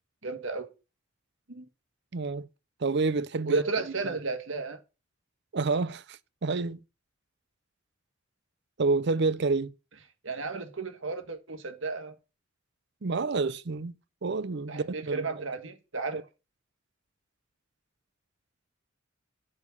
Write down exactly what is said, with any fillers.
جامده قوي. اه طب ايه بتحب وهي طلعت اكل فعلا ايه؟ اللي هتلاقيها. اه ايوه. طب وبتحب ايه الكريم؟ يعني عملت كل الحوار ده وصدقها. معلش. هو ال- ده بحب ايه كريم عبد العزيز ده عارف.